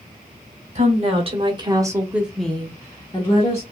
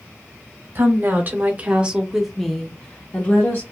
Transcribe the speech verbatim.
Come now to my castle with me, and let us